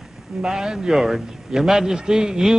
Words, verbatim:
By George, Your Majesty, you